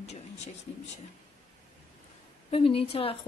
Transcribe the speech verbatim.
اینجا این شکلی میشه. ببینید چقدر